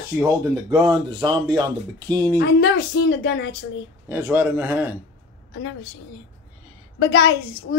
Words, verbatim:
She holding the gun, the zombie on the bikini. I've never seen the gun, actually. Yeah, it's right in her hand. I've never seen it. But guys...